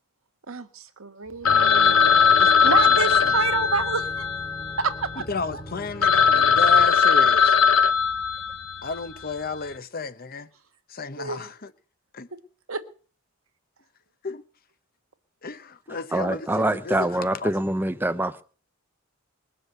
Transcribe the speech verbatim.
I'm screaming. Not this title, though. You thought I was playing, nigga? I'm dead serious. I don't play. I lay the stake, nigga. Say nah. I like, I like that one. I think I'm gonna make that my